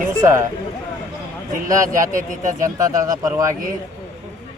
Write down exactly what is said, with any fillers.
ದಿವಸ ಜಿಲ್ಲಾ ಜಾತ್ಯತೀತ ಜನತಾ ದಳದ ಪರವಾಗಿ